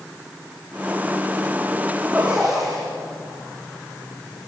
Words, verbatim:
(no speech)